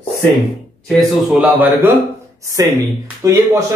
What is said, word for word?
Semi, छह सौ सोलह वर्ग सेमी। तो ये क्वेश्चन